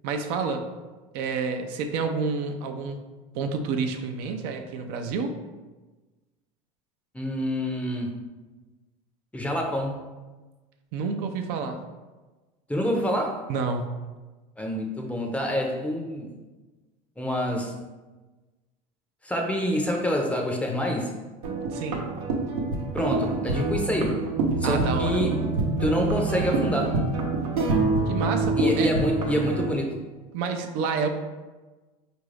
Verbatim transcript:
Mas fala, é, você tem algum, algum ponto turístico em mente aqui no Brasil? Hum, Jalapão. Nunca ouvi falar. Tu nunca ouviu falar? Não. É muito bom, tá? É tipo umas. Sabe, sabe aquelas águas termais? Sim. Pronto, é tipo isso aí. Só ah, que tu não consegue afundar. Que massa, pô. E, e, é muito, e é muito bonito. Mas lá é